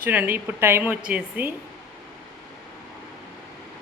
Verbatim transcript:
చూడండి ఇప్పుడు టైం వచ్చేసి